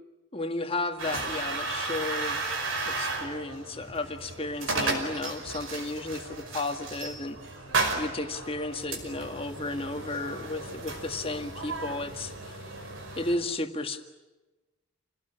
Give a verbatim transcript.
when you have that, yeah, that shared experience of experiencing, you know, something usually for the positive, and you get to experience it, you know, over and over with with the same people, it's it is super